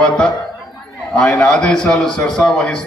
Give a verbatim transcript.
ఆయన ఆదేశాలు శిరసా వహిస్తూ